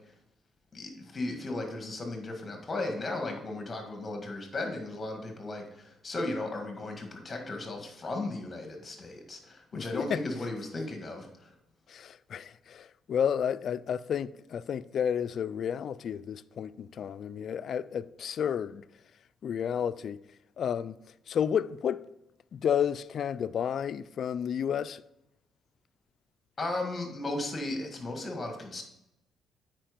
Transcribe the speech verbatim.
feel, feel like there's something different at play. And now, like when we talk about military spending, there's a lot of people like, so, you know, are we going to protect ourselves from the United States? Which I don't think is what he was thinking of. Well, I, I think I think that is a reality at this point in time. I mean, a, absurd reality. Um, so what what does Canada buy from the U S? Um, mostly, it's mostly a lot of cons-